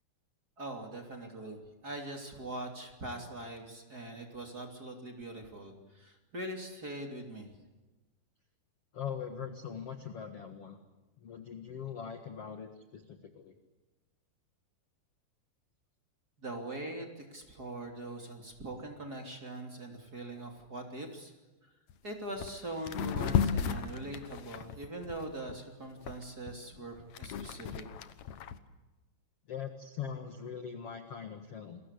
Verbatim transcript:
Oh, definitely. I just watched Past Lives and it was absolutely beautiful. Really stayed with me. Oh, I've heard so much about that one. What did you like about it specifically? The way it explored those unspoken connections and the feeling of what ifs, it was so nuanced and relatable, even though the circumstances were specific. That sounds really my kind of film.